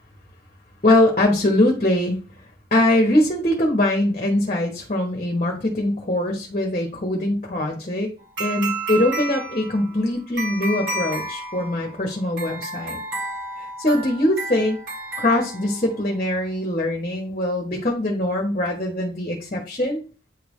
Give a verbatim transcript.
Well, absolutely. I recently combined insights from a marketing course with a coding project, and it opened up a completely new approach for my personal website. So, do you think cross disciplinary learning will become the norm rather than the exception?